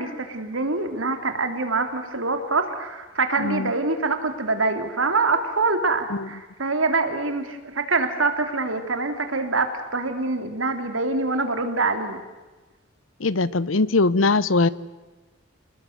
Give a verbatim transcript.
يستفزني انها كان قدي ومعاه في نفس الوقت فصل، فكان بيضايقني فانا كنت بضايقه، فاهمه؟ اطفال بقى. فهي بقى ايه، مش فاكره نفسها طفله هي كمان، فكانت بقى بتضطهدني ان ابنها بيضايقني وانا برد عليه. ايه ده؟ طب انتي وابنها صغير